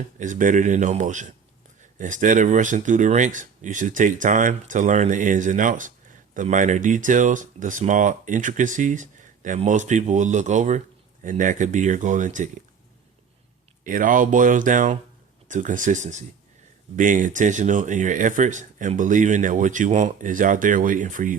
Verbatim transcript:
is better than no motion. Instead of rushing through the ranks, you should take time to learn the ins and outs, the minor details, the small intricacies that most people will look over, and that could be your golden ticket. It all boils down to consistency, being intentional in your efforts, and believing that what you want is out there waiting for you.